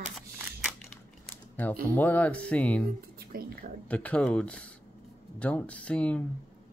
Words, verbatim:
Now, from what I've seen, the codes don't seem